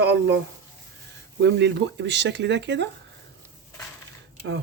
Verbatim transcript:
شاء الله. واملي البق بالشكل ده كده اهو.